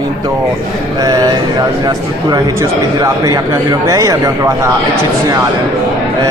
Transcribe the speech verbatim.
Eh, nella struttura che ci ospiterà per i campionati europei l'abbiamo trovata eccezionale.